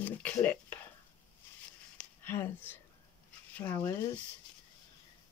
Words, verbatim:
the clip has flowers